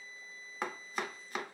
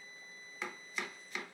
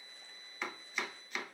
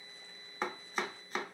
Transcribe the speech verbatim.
(no speech)